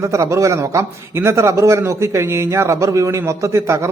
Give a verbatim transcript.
ഇന്നത്തെ റബ്ബർ വില നോക്കാം. ഇന്നത്തെ റബ്ബർ വില നോക്കിക്കഴിഞ്ഞു കഴിഞ്ഞാൽ റബ്ബർ വിപണി മൊത്തത്തിൽ തകർന്നു